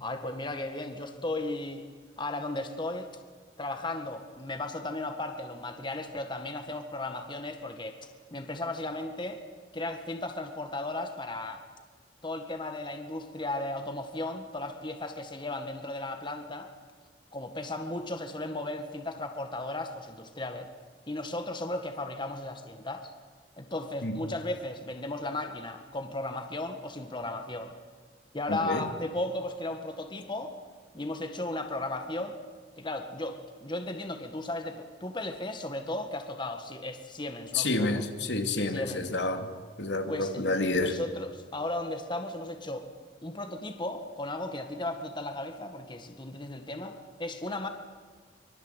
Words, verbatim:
Ay, pues mira qué bien, yo estoy ahora donde estoy trabajando, me baso también aparte en los materiales, pero también hacemos programaciones porque mi empresa básicamente crea cintas transportadoras para todo el tema de la industria de automoción, todas las piezas que se llevan dentro de la planta, como pesan mucho, se suelen mover en cintas transportadoras pues, industriales y nosotros somos los que fabricamos esas cintas. Entonces, muchas veces vendemos la máquina con programación o sin programación. Y ahora, hace poco, hemos creado un prototipo y hemos hecho una programación. Y claro, yo, yo entendiendo que tú sabes de tu P L C, sobre todo, que has tocado, es Siemens, ¿no? Siemens, sí, Siemens es la, es la, pues, la líder. Nosotros, ahora donde estamos, hemos hecho un prototipo con algo que a ti te va a explotar la cabeza, porque si tú entiendes el tema, es una máquina